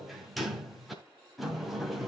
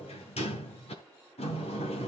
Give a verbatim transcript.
(no speech)